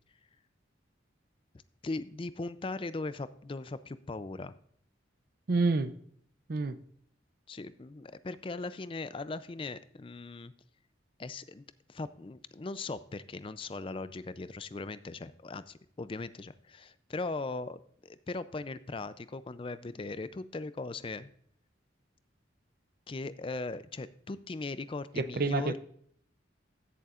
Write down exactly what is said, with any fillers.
Di, di puntare dove fa, dove fa più paura. Mm, mm. Sì, beh, perché alla fine, alla fine mh, è s- fa- non so perché, non so la logica dietro, sicuramente c'è, anzi, ovviamente c'è, però, però poi nel pratico, quando vai a vedere tutte le cose che, eh, cioè tutti i miei ricordi Che prima migliori, ti...